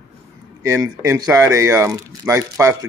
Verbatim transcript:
in inside a um, nice plastic